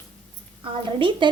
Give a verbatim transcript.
already